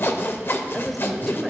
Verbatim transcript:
Also, die immer